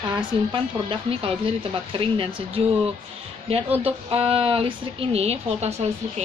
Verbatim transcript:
uh, simpan produk nih kalau bisa di tempat kering dan sejuk. Dan untuk uh, listrik ini, voltase listriknya